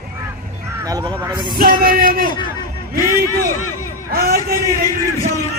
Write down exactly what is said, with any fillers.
సమయము మీకు ఆఖరి రెండు నిమిషాలు